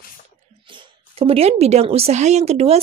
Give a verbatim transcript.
Kemudian bidang usaha yang kedua